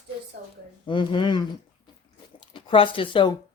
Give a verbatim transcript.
It's so good. Mm-hmm. Crust is so